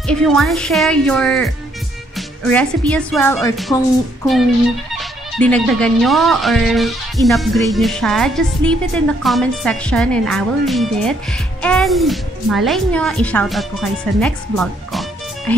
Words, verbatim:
if you want to share your recipe as well, or kung, kung dinagdagan nyo or in-upgrade nyo siya, just leave it in the comment section and I will read it. And malay nyo, i-shoutout ko kayo sa next vlog ko.